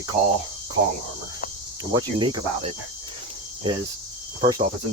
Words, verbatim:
call Kong armor. And what's unique about it is, first off, it's a